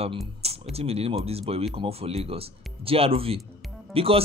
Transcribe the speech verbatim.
um, what's the name of this boy? We come out for Lagos, J R O V, because